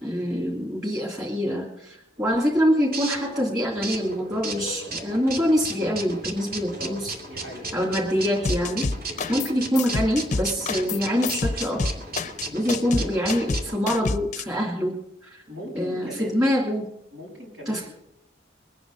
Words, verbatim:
مم، بيئة فقيرة. وعلى فكرة ممكن يكون حتى في بيئة غنية، الموضوع مش يعني الموضوع نسبي قوي بالنسبة للفلوس أو الماديات يعني. ممكن يكون غني بس بيعاني بشكل آخر، ممكن يكون بيعاني في مرضه، في أهله، ممكن آه، في كمان دماغه. ممكن كمان تف...